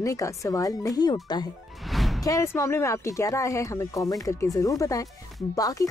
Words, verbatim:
करने का सवाल नहीं उठता है। खैर, इस मामले में आपकी क्या राय है हमें कमेंट करके जरूर बताएं। बाकी